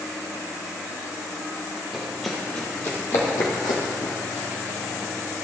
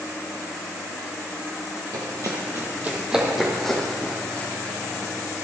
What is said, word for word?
(no speech)